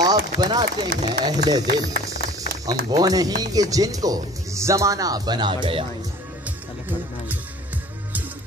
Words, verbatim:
आप बनाते हैं अहले दिल, हम वो नहीं कि जिनको जमाना बना गया।